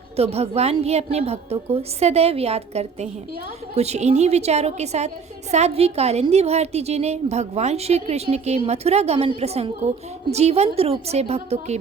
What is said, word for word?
तो भगवान भी अपने भक्तों को सदैव याद करते हैं। कुछ इन्हीं विचारों के साथ साध्वी कालिंदी भारती जी ने भगवान श्री कृष्ण के मथुरा गमन प्रसंग को जीवंत रूप से भक्तों के